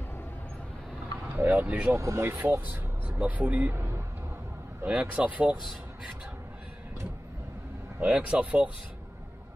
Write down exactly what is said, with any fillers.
Regarde les gens comment ils forcent, c'est de la folie. Rien que ça force, putain. Rien que ça force.